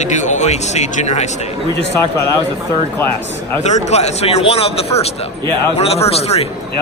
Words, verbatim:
do O H C Junior High State? We just talked about it. I was the third class. I was third class. So you're one of the first, though. Yeah, I was one, one of the first, first three. Yep.